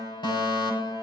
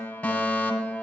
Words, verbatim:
(no speech)